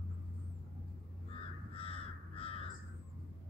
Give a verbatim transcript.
(no speech)